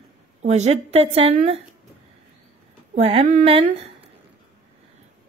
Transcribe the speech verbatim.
وجدة وعما